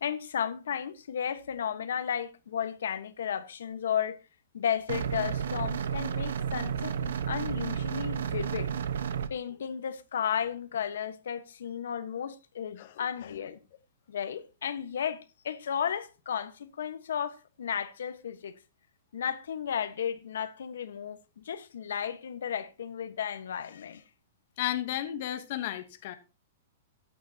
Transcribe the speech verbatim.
And sometimes rare phenomena like volcanic eruptions or desert dust storms can make sunsets unusually vivid, painting the sky in colors that seem almost uh, unreal, right? And yet, it's all a consequence of natural physics. Nothing added, nothing removed, just light interacting with the environment. And then there's the night sky.